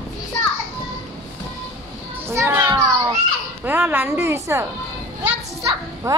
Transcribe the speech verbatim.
我要，我要蓝绿色。不要紫色。我要。